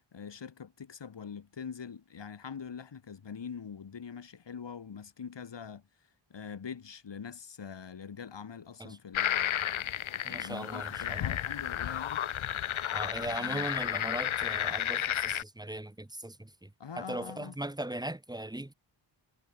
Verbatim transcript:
آه، شركة بتكسب ولا بتنزل. يعني الحمد لله احنا كسبانين والدنيا ماشية حلوة، وماسكين كذا آه، بيج لناس آه، لرجال أعمال أصلا بس في ال- في ما شاء الله الإمارات. ما شاء الله. فالحمد لله يعني. آه، هي عموما الإمارات آه، أكبر فرصة استثمارية ممكن تستثمر فيها، حتى لو فتحت اه مكتب هناك آه، ليك